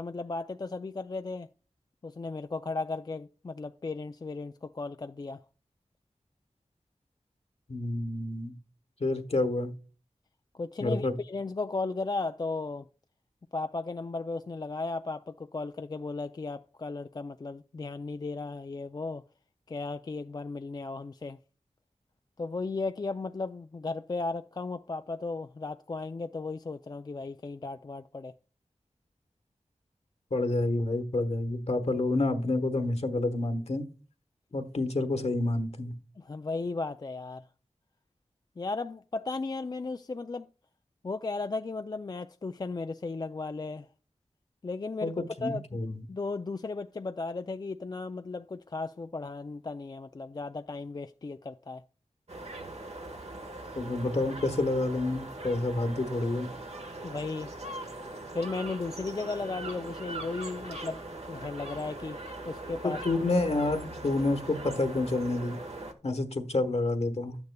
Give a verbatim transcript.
मतलब बातें तो सभी कर रहे थे, उसने मेरे को खड़ा करके मतलब पेरेंट्स वेरेंट्स को कॉल कर दिया। हम्म, फिर क्या हुआ? कुछ नहीं, फिर मतलब पेरेंट्स को कॉल करा तो पापा के नंबर पे उसने लगाया, पापा को कॉल करके बोला कि आपका लड़का मतलब ध्यान नहीं दे रहा है ये वो, क्या कि एक बार मिलने आओ हमसे। तो वही है कि अब मतलब घर पे आ रखा हूँ, अब पापा तो रात को आएंगे, तो वही सोच रहा हूँ कि भाई कहीं डांट वाट पड़े। पड़ जाएगी भाई, पड़ जाएगी। पापा लोग ना अपने को तो हमेशा गलत मानते हैं और टीचर को सही मानते हैं। हाँ, वही बात है यार। यार अब पता नहीं यार, मैंने उससे मतलब वो कह रहा था कि मतलब मैथ्स ट्यूशन मेरे से ही लगवा ले, लेकिन मेरे और को तो पता, ठीक है। दो दूसरे बच्चे बता रहे थे कि इतना मतलब कुछ खास वो पढ़ाता नहीं है, मतलब ज़्यादा टाइम वेस्ट ही करता है। तो वो बताओ कैसे लगा लेंगे, पैसा फालतू थोड़ी है। वही, फिर मैंने दूसरी जगह लगा लिया उसे, वही मतलब है, लग रहा है कि उसके तो पास। तूने यार तूने उसको पता क्यों चलने दी? ऐसे चुपचाप लगा लेता।